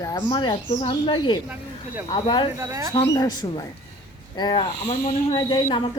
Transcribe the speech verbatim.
আমার এত ভালো লাগে। আবার সন্ধ্যার সময় আমার মনে হয় যে আমাকে